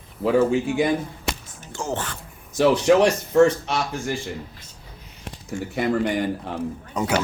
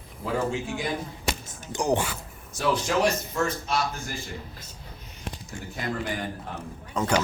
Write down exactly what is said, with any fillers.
What are weak again? Oh. So show us first opposition. Can the cameraman? Um, I'm coming.